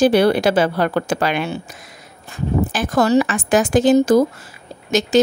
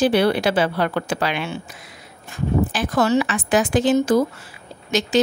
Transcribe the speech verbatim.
হিসেবেও এটা ব্যবহার করতে পারেন। এখন আস্তে আস্তে কিন্তু দেখতে